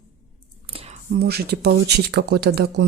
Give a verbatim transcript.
Можете получить какой-то документ